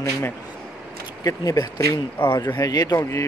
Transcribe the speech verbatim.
में कितनी बेहतरीन जो है ये तो